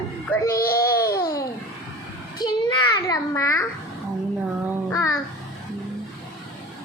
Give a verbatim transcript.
చిన్నారమ్మా అవునా